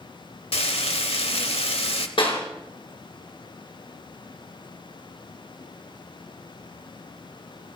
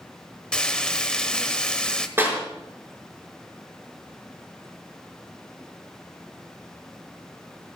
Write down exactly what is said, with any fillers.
(no speech)